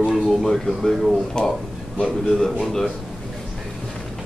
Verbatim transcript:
We'll make a big old pop like we did that one day.